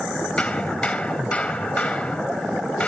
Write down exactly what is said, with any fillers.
(no speech)